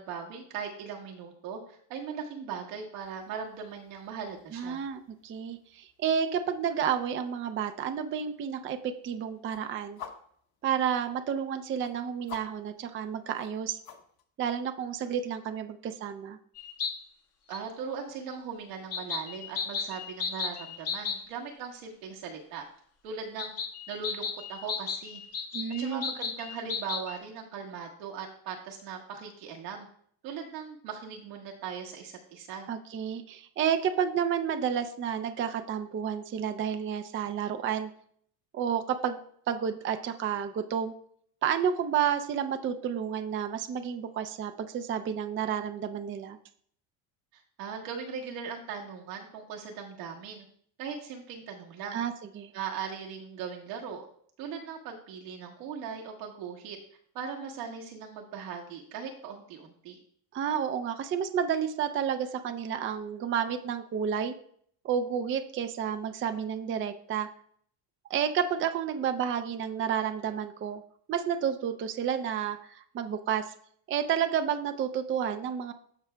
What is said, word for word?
Bawi kahit ilang minuto ay malaking bagay para maramdaman niyang mahalaga siya. Ah, okay. Eh, kapag nag-aaway ang mga bata, ano ba yung pinakaepektibong paraan para matulungan sila na huminahon at saka magkaayos? Lalo na kung saglit lang kami magkasama. Ah, turuan silang huminga ng malalim at magsabi ng nararamdaman gamit ang simpleng salita. Tulad ng nalulungkot ako kasi. At saka Hmm, magandang halimbawa rin ng kalmado at patas na pakikialam. Tulad ng makinig muna tayo sa isa't isa. okay. Eh, kapag naman madalas na nagkakatampuhan sila dahil nga sa laruan o kapag pagod at saka gutom, paano ko ba sila matutulungan na mas maging bukas sa pagsasabi ng nararamdaman nila? Ah, gawing regular ang tanungan tungkol sa damdamin, kahit simpleng tanong lang. Ah, sige. Maaari ring gawing laro, tulad ng pagpili ng kulay o pagguhit para masanay silang magbahagi kahit paunti-unti. Ah, oo nga kasi mas madalis na talaga sa kanila ang gumamit ng kulay o guhit kaysa magsabi ng direkta. Eh, kapag akong nagbabahagi ng nararamdaman ko, mas natututo sila na magbukas. Eh, talaga bang natututuhan ng mga